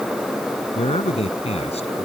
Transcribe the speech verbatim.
Wherever they passed,